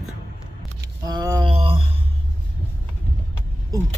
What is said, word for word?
Uh, ooh.